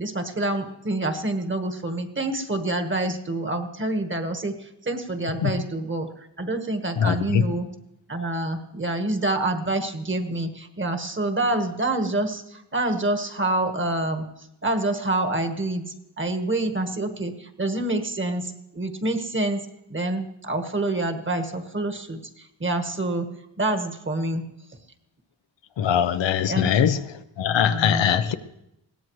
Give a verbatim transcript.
this particular thing you are saying is not good for me. Thanks for the advice, though. I'll tell you that. I'll say thanks for the advice, though, but I don't think I can, you Okay. know, uh, yeah, use that advice you gave me. Yeah, so that's that's just that's just how um that's just how I do it. I weigh it and say, okay, does it make sense? If it makes sense, then I'll follow your advice. I'll follow suit. Yeah, so that's it for me. Wow, that is Yeah. nice. I, I, I